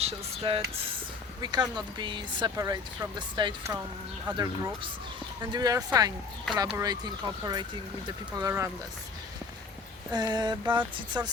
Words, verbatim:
that we cannot be separate from the state, from other mm-hmm. groups, and we are fine collaborating, cooperating with the people around us. Uh, but it's also